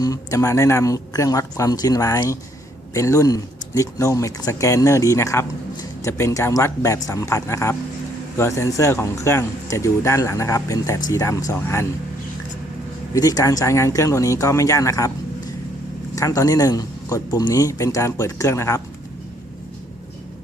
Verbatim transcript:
จะมาแนะนำเครื่องวัดความชื้นไม้เป็นรุ่น Lignomex Scanner ดีนะครับจะเป็นการวัดแบบสัมผัสนะครับตัวเซ็นเซอร์ของเครื่องจะอยู่ด้านหลังนะครับเป็นแถบสีดำสองอันวิธีการใช้งานเครื่องตัวนี้ก็ไม่ยากนะครับขั้นตอนที่หนึ่งกดปุ่มนี้เป็นการเปิดเครื่องนะครับ